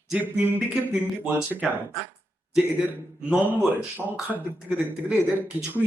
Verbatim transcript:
যে পিন্ডিকে পিন্ডি বলছে কেন, যে এদের নম্বরের সংখ্যার দিক থেকে দেখতে গেলে এদের কিছুই